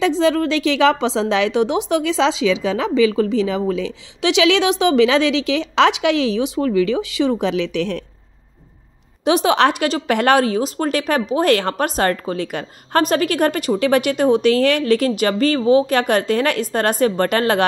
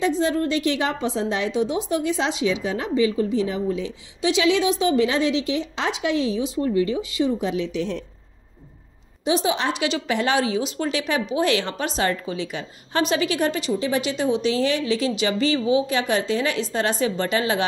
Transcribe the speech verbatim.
तक ज़रूर देखिएगा। पसंद आए तो दोस्तों के साथ शेयर करना बिल्कुल भी ना भूलें। तो चलिए दोस्तों, बिना देरी के आज का ये यूज़फुल वीडियो शुरू कर लेते हैं। दोस्तों, आज का जो पहला और यूज़फुल टिप है वो है यहाँ पर शर्ट को लेकर। हम सभी के घर पे छोटे बच्चे तो होते ही हैं, लेकिन जब भी वो क्या करते हैं ना, इस तरह से बटन लगा